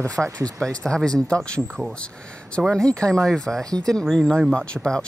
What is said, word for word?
the factory's based to have his induction course. So when he came over, he didn't really know much about